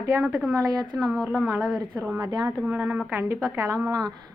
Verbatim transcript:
மத்தியானத்துக்கு மேலேயாச்சும் நம்ம ஊரில் மழை வெறிச்சிரும். மத்தியானத்துக்கு மேலே நம்ம கண்டிப்பாக கிளம்பலாம்